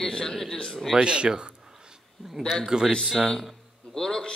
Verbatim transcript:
вайщах говорится